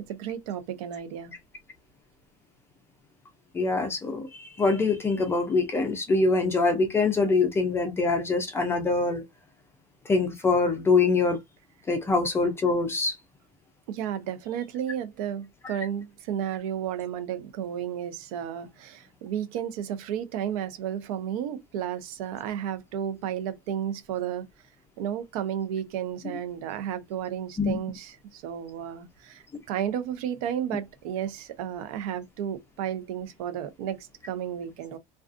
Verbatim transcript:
It's a great topic and idea. Yeah, so what do you think about weekends? Do you enjoy weekends or do you think that they are just another thing for doing your like household chores? Yeah, definitely. At the current scenario, what I'm undergoing is uh, weekends is a free time as well for me. Plus, uh, I have to pile up things for the you know coming weekends, and I have to arrange things. So, uh, kind of a free time, but yes, uh, I have to pile things for the next coming weekend.